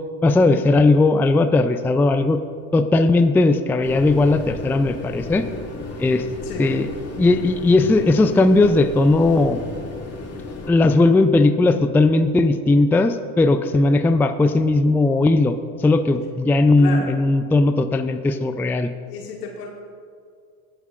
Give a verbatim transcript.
pasa de ser algo, algo aterrizado a algo totalmente descabellado, igual la tercera me parece. Sí, Este, y, y- y ese- esos cambios de tono las vuelven películas totalmente distintas, pero que se manejan bajo ese mismo hilo, solo que ya en un, en claro. un tono totalmente surreal. Y si te pon-